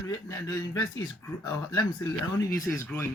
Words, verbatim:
the university is, uh, let me say, only say is growing.